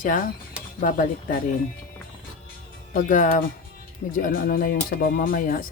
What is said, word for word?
siya babalik ta rin. Pag uh, medyo ano-ano na yung sabaw mamaya,